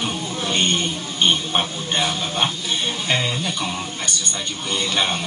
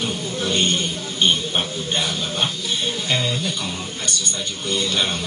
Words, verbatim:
lórí ìpapòdà bàbá ẹ lẹ́ẹ̀kan àti sọ́sájú pé lára